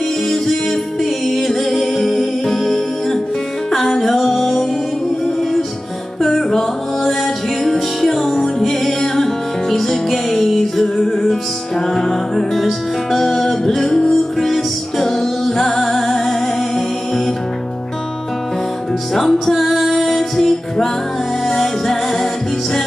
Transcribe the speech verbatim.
Easy feeling, I know it's for all that you've shown him. He's a gazer of stars, a blue crystal light. And sometimes he cries and he says,